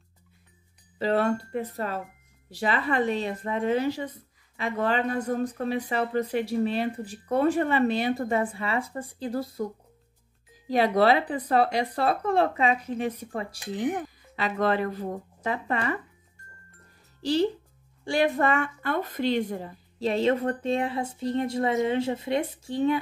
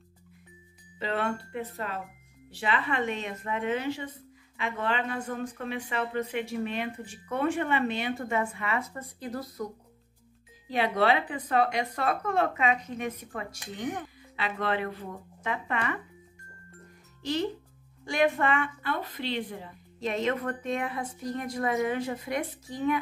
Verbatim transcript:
Pronto, pessoal. Já ralei as laranjas. Agora nós vamos começar o procedimento de congelamento das raspas e do suco. E agora, pessoal, é só colocar aqui nesse potinho. Agora eu vou tapar e levar ao freezer. E aí eu vou ter a raspinha de laranja fresquinha